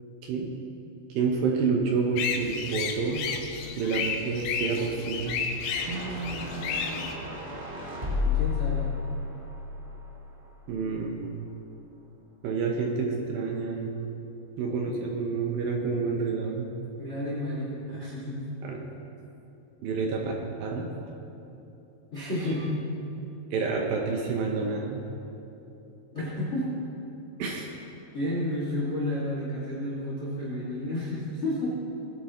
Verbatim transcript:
Que ¿Quién fue que luchó con su esposo delante de aquella bocina? ¿Quién sabe? Mm, había gente extraña y no conocía su nombre, era como enredado. Grande Mario. Ah, Violeta Parra, era Patricia Maldonado. ¿Quién luchó por la erradicación del voto femenino?